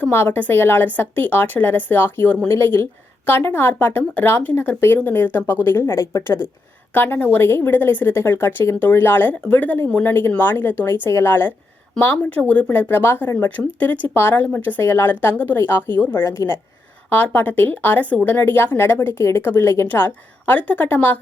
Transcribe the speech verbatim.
தெற்கு மாவட்ட செயலாளர் சக்தி ஆற்றலரசு ஆகியோர் முன்னிலையில் கண்டன ஆர்ப்பாட்டம் ராம்ஜி நகர் பேருந்து நிறுத்தம் பகுதியில் நடைபெற்றது. கண்டன உரையை விடுதலை சிறுத்தைகள் கட்சியின் தொழிலாளர் விடுதலை முன்னணியின் மாநில துணை செயலாளர், மாமன்ற உறுப்பினர் பிரபாகரன் மற்றும் திருச்சி பாராளுமன்ற செயலாளர் தங்கதுரை ஆகியோர் வழங்கினர். ஆர்ப்பாட்டத்தில் அரசு உடனடியாக நடவடிக்கை எடுக்கவில்லை என்றால் அடுத்த கட்டமாக